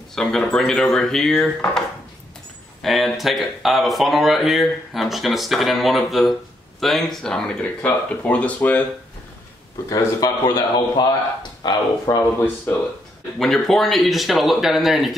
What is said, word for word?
So I'm gonna bring it over here and take it. I have a funnel right here. I'm just gonna stick it in one of the things and I'm gonna get a cup to pour this with, because if I pour that whole pot, I will probably spill it. When you're pouring it, you just gotta look down in there and you can